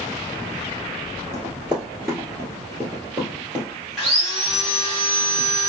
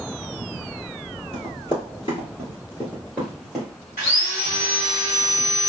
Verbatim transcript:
(no speech)